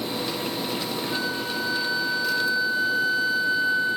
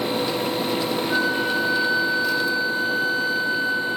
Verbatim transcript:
(no speech)